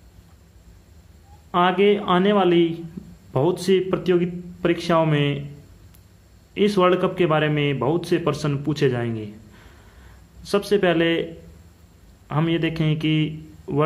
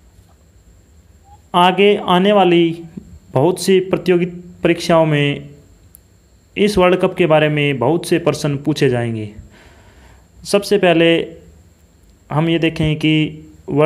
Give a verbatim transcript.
आगे आने वाली बहुत सी प्रतियोगी परीक्षाओं में इस वर्ल्ड कप के बारे में बहुत से प्रश्न पूछे जाएंगे। सबसे पहले हम ये देखें कि